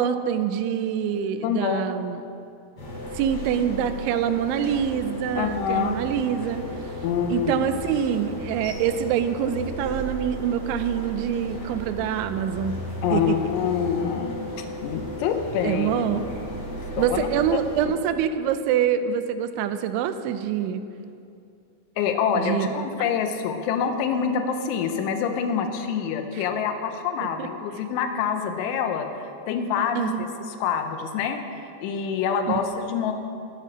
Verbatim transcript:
Tem de... Da, sim, tem daquela Mona Lisa, uhum. que é a Mona Lisa. Uhum. Então, assim, é, esse daí, inclusive, estava no, no meu carrinho de compra da Amazon. Uhum. Muito bem. É bom. Você, eu, não, eu não sabia que você, você gostava. Você gosta de... É, olha, de... eu te confesso que eu não tenho muita paciência, mas eu tenho uma tia que ela é apaixonada. Inclusive, na casa dela, tem vários desses quadros, né? E ela gosta de...